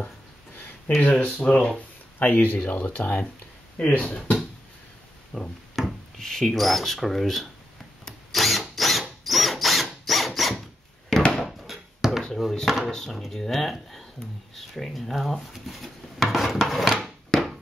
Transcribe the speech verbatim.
These are just little, I use these all the time. They're just little sheetrock screws. Of course, they always twist when you do that. So you straighten it out.